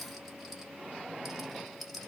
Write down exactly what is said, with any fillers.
(no speech)